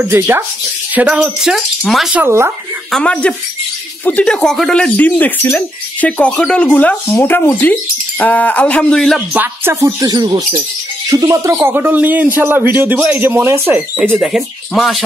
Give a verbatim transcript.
যেটা সেটা হচ্ছে মাশাআল্লাহ আমার যে প্রতিটা ককটেলের ডিম দেখছিলেন সেই ককটেল গুলা মোটামুটি আলহামদুলিল্লাহ বাচ্চা ফুটতে শুরু করছে। শুধুমাত্র ককটেল নিয়ে ইনশাল্লাহ ভিডিও দিব। এই যে মনে আছে, এই যে দেখেন মাশাআল্লাহ।